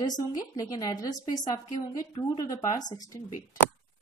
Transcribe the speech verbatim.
Address होंगे, लेकिन address space आपके होंगे to to the power sixteen bit.